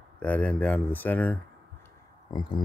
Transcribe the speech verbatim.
that end down to the center. I'm